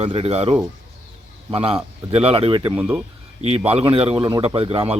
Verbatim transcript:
రేవంత్ రెడ్డి గారు మన జిల్లాలో అడుగుపెట్టే ముందు ఈ బాల్కొండ నియోజకవర్గంలో నూట పది గ్రామాలు